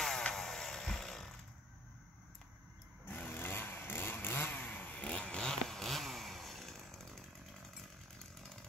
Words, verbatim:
(no speech)